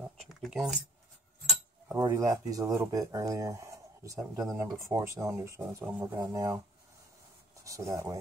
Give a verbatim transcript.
Not checked again. I've already lapped these a little bit earlier. Just haven't done the number four cylinder, so that's what I'm working on now. So that way